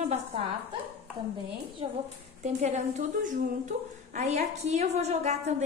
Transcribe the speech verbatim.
Uma batata também, já vou temperando tudo junto. Aí aqui eu vou jogar também